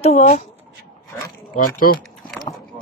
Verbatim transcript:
One, two. One, two.